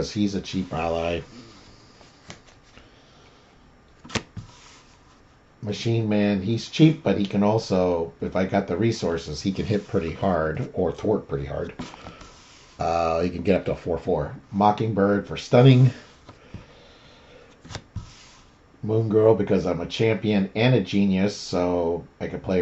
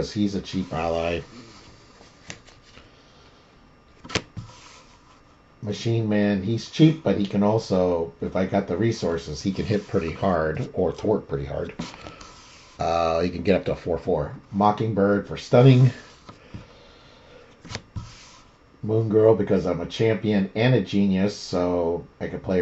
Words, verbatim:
He's a cheap ally. Machine Man, he's cheap, but he can also, if I got the resources, he can hit pretty hard, or thwart pretty hard. Uh, he can get up to a four four. Mockingbird for stunning. Moon Girl, because I'm a champion and a genius, so I can play